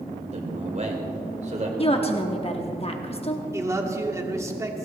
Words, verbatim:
In what way? So that... You ought to know me better than that, Crystal. He loves you and respects